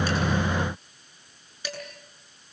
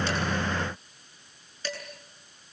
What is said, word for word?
(no speech)